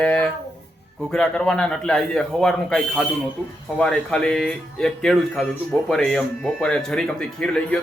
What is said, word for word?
ઘૂઘરા કરવાના ને એટલે આજે સવારનું કાંઈ ખાધું નહોતું. સવારે ખાલી એક કેળું જ ખાધું હતું. બપોરે એમ બપોરે જરી કમથી ખીર લઈ ગયો